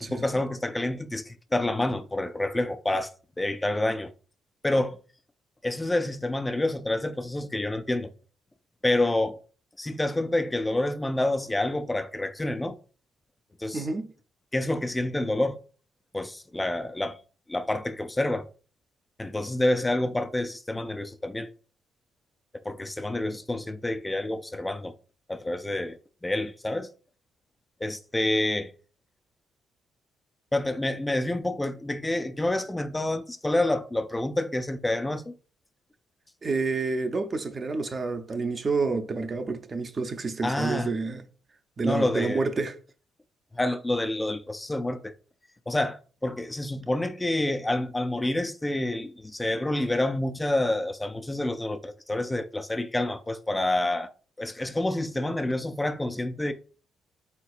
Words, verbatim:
tocas algo que está caliente, tienes que quitar la mano por el reflejo para evitar daño. Pero eso es del sistema nervioso a través de procesos que yo no entiendo. Pero sí te das cuenta de que el dolor es mandado hacia algo para que reaccione, ¿no? Entonces, uh-huh. ¿qué es lo que siente el dolor? Pues la, la, la parte que observa. Entonces debe ser algo parte del sistema nervioso también. Porque el sistema nervioso es consciente de que hay algo observando a través de, de él, ¿sabes? Este... Espérate, me, me desvío un poco. ¿De qué, qué me habías comentado antes? ¿Cuál era la, la pregunta que desencadenó eso? Eh, no, pues en general, o sea, al inicio te marcaba porque tenía mis dudas existenciales ah, de, de, no, la, lo de, de la muerte. Ah, lo, lo, del, lo del proceso de muerte. O sea, porque se supone que al, al morir este, el cerebro libera mucha, o sea, muchos de los neurotransmisores de placer y calma, pues para... Es, es como si el sistema nervioso fuera consciente